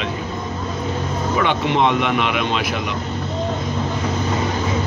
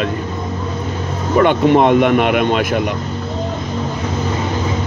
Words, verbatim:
बड़ा कमाल दा नारा है माशाअल्लाह।